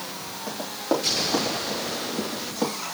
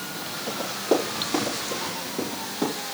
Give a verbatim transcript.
(no speech)